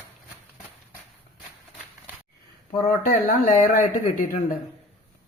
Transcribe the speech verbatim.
പൊറോട്ട എല്ലാം ലെയറായിട്ട് കിട്ടിയിട്ടുണ്ട്.